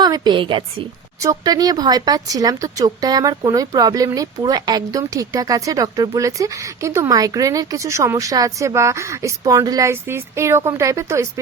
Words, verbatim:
আমি পেয়ে গেছি। চোখটা নিয়ে ভয় পাচ্ছিলাম, তো চোখটায় আমার কোনোই প্রবলেম নেই, পুরো একদম ঠিকঠাক আছে ডক্টর বলেছে, কিন্তু মাইগ্রেনের কিছু সমস্যা আছে বা স্পন্ডিলাইসিস এইরকম টাইপের, তো